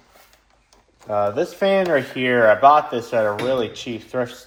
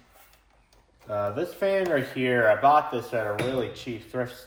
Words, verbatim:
Uh, this fan right here, I bought this at a really cheap thrift